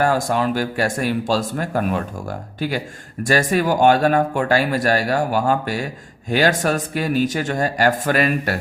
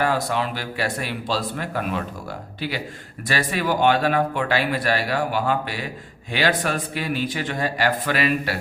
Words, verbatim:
Sound wave कैसे impulse में convert होगा। ठीक है, जैसे ही वो ऑर्गन ऑफ कोटाई में जाएगा वहाँ पे हेयर सेल्स के नीचे जो है एफरेंट